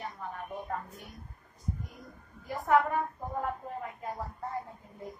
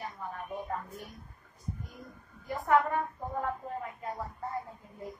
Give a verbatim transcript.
Malabo también. Y Dios sabrá toda la prueba hay que aguantar, hay que